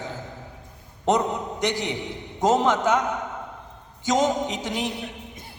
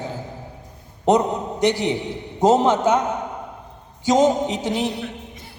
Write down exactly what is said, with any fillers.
और देखिए गौ माता क्यों इतनी